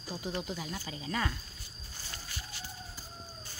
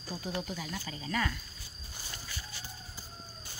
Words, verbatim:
दो तो दो तो डालना पड़ेगा ना।